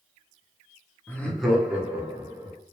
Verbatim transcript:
(no speech)